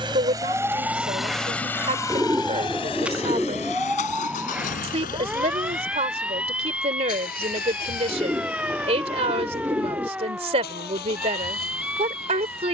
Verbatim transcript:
For without doing so, we effectively lose the sovereignty. Sleep is little as possible to keep the nerves in a good condition. Eight hours at the most, and seven would be better. What earthly